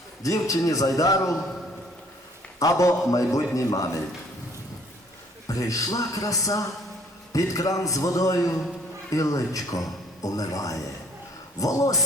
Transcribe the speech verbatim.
дівчині з Айдару або майбутній мамі. Прийшла краса під кран з водою і личко умиває. Волосся